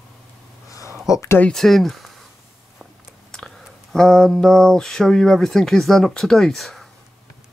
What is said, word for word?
updating, and I'll show you everything is then up to date.